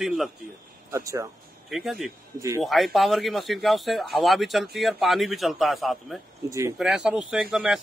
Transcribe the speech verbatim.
Machine लगती है। अच्छा, ठीक है जी जी। वो हाई पावर की मशीन क्या, उससे हवा भी चलती है और पानी भी चलता है साथ में जी। तो प्रेशर उससे एकदम